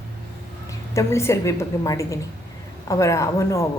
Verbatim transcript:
ತಮಿಳು ಸೆಲ್ವಿ ಬಗ್ಗೆ ಮಾಡಿದ್ದೀನಿ. ಅವರ ಅವನು ಅವು